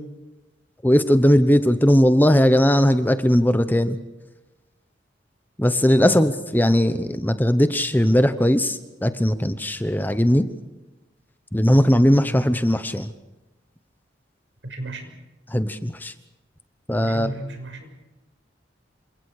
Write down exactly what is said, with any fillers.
وقفت قدام البيت قلت لهم والله يا جماعة أنا هجيب أكل من بره تاني. بس للأسف يعني ما اتغديتش امبارح كويس، الأكل ما كانش عاجبني، لأن هما كانوا عاملين محشي وما بحبش المحشي يعني. ما تحبش المحشي؟ ما بحبش المحشي. ف ليه ما بتحبش المحشي؟